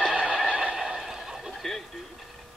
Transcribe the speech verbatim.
Okay, dude.